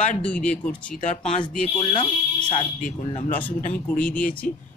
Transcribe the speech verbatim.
আর দুই দিয়ে করছি, তো আর পাঁচ দিয়ে করলাম, সাত দিয়ে করলাম, লসাগুটা আমি করেই দিয়েছি।